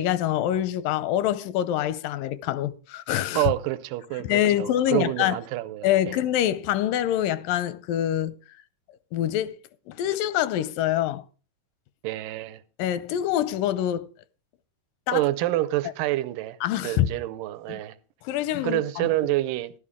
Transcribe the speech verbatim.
얘기하잖아. 얼죽아 얼어 죽어도 아이스 아메리카노. 어 그렇죠. 그 네 그렇죠. 저는 그런 분들 약간 많더라고요. 예 네. 근데 반대로 약간 그 뭐지? 뜨주가도 있어요. 예. 예 뜨거워 죽어도 따뜻 어 저는 그 스타일인데 아. 그 저는 뭐 예. 그러신 그래서 저는 저기